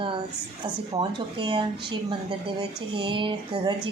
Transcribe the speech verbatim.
ਅਸੀਂ ਪਹੁੰਚ ਚੁੱਕੇ ਹਾਂ ਸ਼ਿਵ ਮੰਦਿਰ ਦੇ ਵਿੱਚ। ਇਹ ਗਗਨ ਜੀ